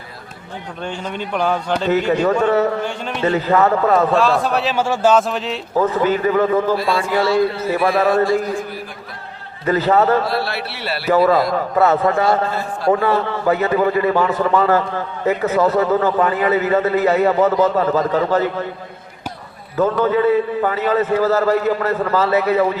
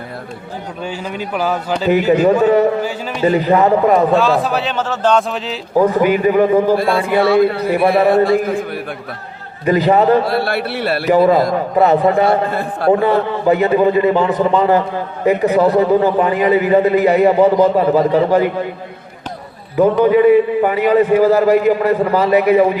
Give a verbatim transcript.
Federation ਵੀ ਨਹੀਂ ਭਲਾ ਸਾਡੇ ਠੀਕ ਹੈ ਜੀ। ਉਧਰ ਦਿਲਸ਼ਾਦ ਭਰਾ ਸਾਹਿਬ ਦਸ ਵਜੇ ਮਤਲਬ ਦਸ ਵਜੇ ਉਸ ਵੀਰ ਦੇ ਵੱਲੋਂ ਦੋਨੋਂ ਪਾਣੀ ਵਾਲੇ ਸੇਵਾਦਾਰਾਂ ਦੇ ਲਈ ਦਿਲਸ਼ਾਦ ਜੌਰਾ ਭਰਾ ਸਾਡਾ ਉਹਨਾਂ ਬਾਈਆਂ ਦੇ ਵੱਲੋਂ ਜਿਹੜੇ ਮਾਨ ਸਨਮਾਨ ਇੱਕ ਸੌ ਸੌ ਦੋਨੋਂ ਪਾਣੀ ਵਾਲੇ ਵੀਰਾਂ ਦੇ ਲਈ ਆਏ ਆ। ਬਹੁਤ ਬਹੁਤ ਧੰਨਵਾਦ ਕਰੂੰਗਾ ਜੀ। ਦੋਨੋਂ ਜਿਹੜੇ ਪਾਣੀ ਵਾਲੇ ਸੇਵਾਦਾਰ ਬਾਈ ਜੀ ਆਪਣੇ ਸਨਮਾਨ ਲੈ ਕੇ ਜਾਓ ਜੀ।